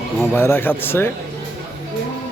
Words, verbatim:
আমার ভাইরা খাচ্ছে।